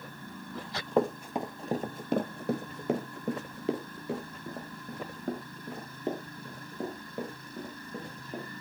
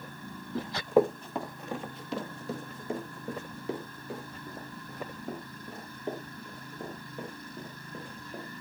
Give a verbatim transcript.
(no speech)